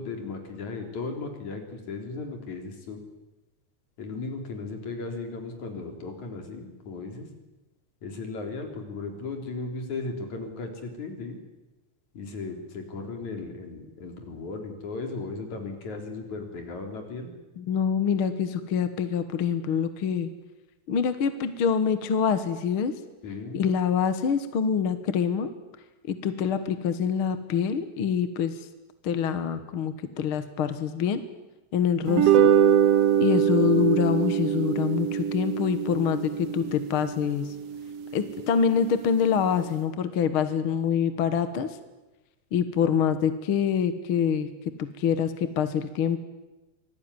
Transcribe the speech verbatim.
del maquillaje, todo el maquillaje que ustedes usan, lo que dices tú, el único que no se pega así, digamos, cuando lo tocan así, como dices, es el labial, porque por ejemplo, yo creo que ustedes se tocan un cachete, ¿sí? Y se, se corren el, el, el rubor y todo eso, o eso también queda así súper pegado en la piel. No, mira que eso queda pegado, por ejemplo, lo que... Mira que pues, yo me echo base, ¿sí ves? Y Sí, la base es como una crema y tú te la aplicas en la piel y pues te la, como que te la esparces bien en el rostro y eso dura, uy, eso dura mucho tiempo y por más de que tú te pases, eh, también es, depende de la base, ¿no? Porque hay bases muy baratas y por más de que, que, que tú quieras que pase el tiempo,